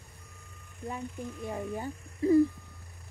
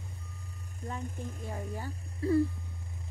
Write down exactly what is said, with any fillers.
planting area.